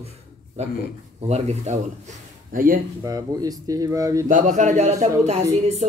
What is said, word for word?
ركو مبارك في الأول هي باب استهباب باب كان جالته تحسين الصوت